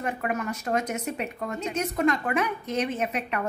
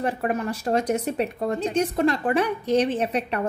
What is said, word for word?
వరకు కూడా మనం స్టోర్ చేసి పెట్టుకోవచ్చు. తీసుకున్నా కూడా ఏవి ఎఫెక్ట్ అవ్వదు.